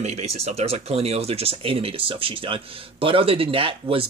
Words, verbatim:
anime-based stuff. There's like plenty of other just animated stuff she's done. But other than that, was